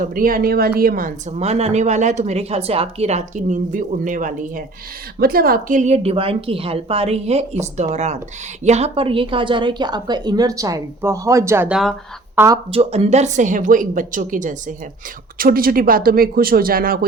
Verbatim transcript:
खबरें आने वाली है, मान सम्मान आने वाला है। तो मेरे ख्याल से आपकी रात की नींद भी उड़ने वाली है। मतलब आपके लिए डिवाइन की हेल्प आ रही है इस दौरान। यहाँ पर ये कहा जा रहा है कि आपका इनर चाइल्ड बहुत ज़्यादा, आप जो अंदर से हैं वो एक बच्चों के जैसे हैं। छोटी छोटी बातों में खुश हो जाना, कोई